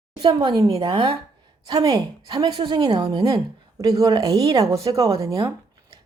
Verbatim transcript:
십삼 번입니다. 삼 회 삼획수승이 나오면은 우리 그걸 A라고 쓸 거거든요.